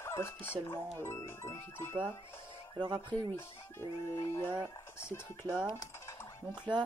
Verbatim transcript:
pas spécialement, euh, ne vous inquiétez pas. Alors après oui, il euh, y a ces trucs là. Donc là